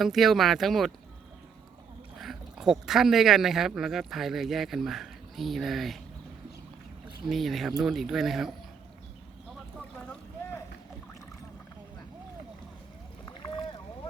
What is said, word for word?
ท่องเที่ยวมาทั้งหมดหกท่านด้วยกันนะครับแล้วก็พายเรือแยกกันมานี่เลยนี่นะครับนู่นอีกด้วยนะครับ